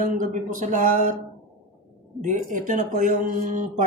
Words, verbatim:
Magandang gabi po sa lahat. Ito na po yung part